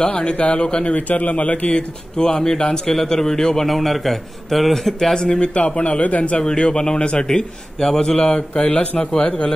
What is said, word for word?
आणि त्या लोकांनी विचारलं मला की तू आम्ही डान्स केला तर व्हिडिओ बनवणार काय, तर त्याच निमित्त आपण आलोय त्यांचा व्हिडिओ बनवण्यासाठी. या बाजूला कैलाश नाकू आहेत.